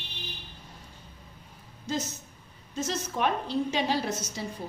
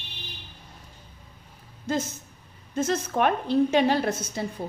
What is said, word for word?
This, this is called internal resistant force.